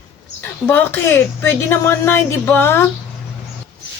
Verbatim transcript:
Bakit? Pwede naman, Nay, di ba?